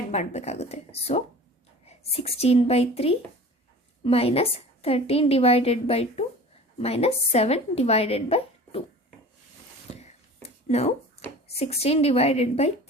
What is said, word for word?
ಮಾಡಬೇಕಾಗುತ್ತೆ. So sixteen by three minus thirteen divided by two minus seven divided by two. ನಾವು sixteen divided by